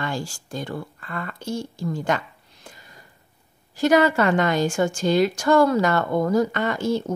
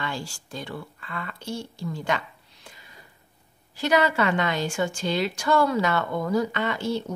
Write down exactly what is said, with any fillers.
아이시테루 아이입니다. 히라가나에서 제일 처음 나오는 아이